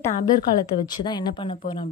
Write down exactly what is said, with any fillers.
tablet காலத்தை வச்சு தான் என்ன பண்ண போகிறோம்